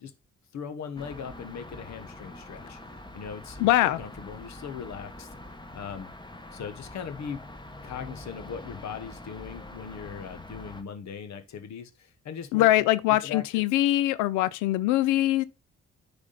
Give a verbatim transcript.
just throw one leg up and make it a hamstring stretch. You know, it's wow. still comfortable. You're still relaxed. Um, so just kind of be cognizant of what your body's doing when you're uh, doing mundane activities, and just make Right, it like keep it watching active. T V or watching the movie.